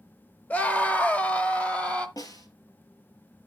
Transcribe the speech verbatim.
Ah!